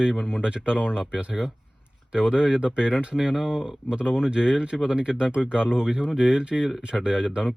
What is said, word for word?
ਮੁੰਡਾ ਚਿੱਟਾ ਲਾਉਣ ਲੱਗ ਪਿਆ ਸੀਗਾ ਤੇ ਉਹਦੇ ਜਿੱਦਾਂ ਪੇਰੈਂਟਸ ਨੇ ਨਾ ਮਤਲਬ ਉਹਨੂੰ ਜੇਲ੍ਹ 'ਚ ਪਤਾ ਨਹੀਂ ਕਿੱਦਾਂ ਕੋਈ ਗੱਲ ਹੋ ਗਈ ਸੀ, ਉਹਨੂੰ ਜੇਲ੍ਹ 'ਚ ਛੱਡਿਆ ਜਿੱਦਾਂ ਉਹਨੂੰ